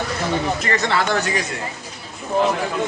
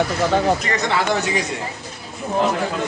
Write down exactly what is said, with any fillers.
ঠিক আছে না আদা বেশি গেছে